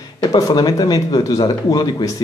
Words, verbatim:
e poi fondamentalmente dovete usare uno di questi